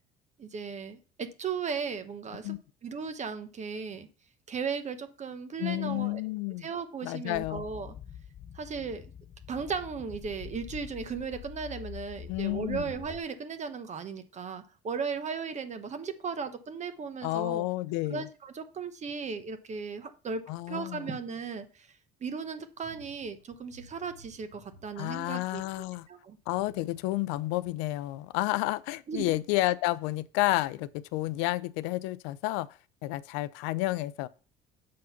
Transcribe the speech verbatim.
이제 애초에 뭔가 습 음. 미루지 않게 계획을 쪼끔 플래너에 음. 세워 맞아요. 보시면서 사실 당장 이제 일주일 중에 금요일에 끝나야 되면은 이제 음. 월요일, 화요일에 끝내자는 거 아니니까 월요일, 화요일에는 뭐 삼십 퍼라도 끝내 아 보면서 어 그런 네. 식으로 쪼끔씩 이렇게 확 넓혀 아. 가면은 미루는 습관이 조금씩 사라지실 것 같다는 생각이 아. 드네요. 아 되게 좋은 방법이네요. 이 얘기하다 보니까 이렇게 좋은 이야기들을 해 주셔서 제가 잘 반영해서